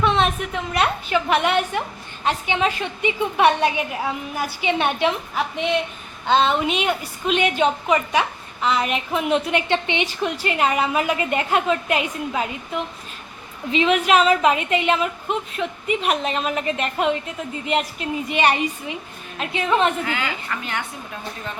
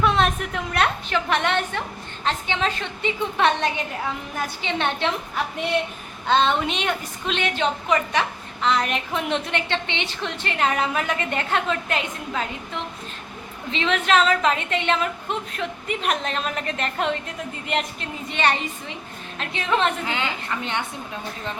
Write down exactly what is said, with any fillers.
কেমন আছো তোমরা সব ভালো আছো? আজকে আমার সত্যি খুব ভালো লাগে। আজকে ম্যাডাম আপনি উনি স্কুলে জব করতা আর এখন নতুন একটা পেজ খুলছেন আর আমার লগে দেখা করতে আইছেন বাড়ি। তো ভিউয়ার্সরা আমার বাড়িতে আইলে আমার খুব সত্যি ভালো লাগে, আমার লগে দেখা হইতে। তো দিদি আজকে নিজে আইসুই। আর কিরকম আছো দিদি? আমি আছি মোটামুটি ভালো।